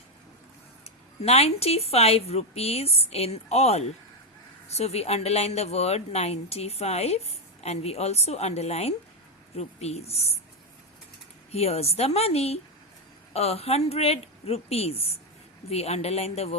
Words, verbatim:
ninety-five rupees in all. So we underline the word ninety-five and we also underline rupees. Here's the money. A hundred rupees. We underline the word